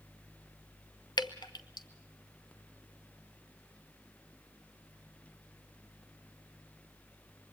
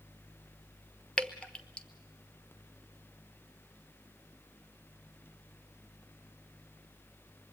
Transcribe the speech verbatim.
(no speech)